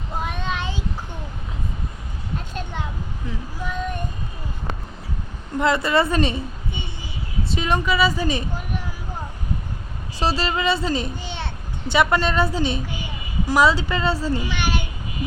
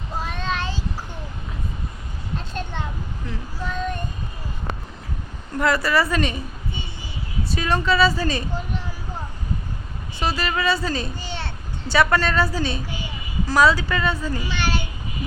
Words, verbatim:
ভারতের রাজধানী, শ্রীলঙ্কার রাজধানী, সৌদি আরবের রাজধানী, জাপানের রাজধানী, মালদ্বীপের রাজধানী।